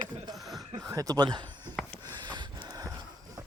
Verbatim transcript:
Ito pala.